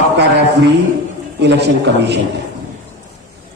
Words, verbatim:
आपका referee election commission है।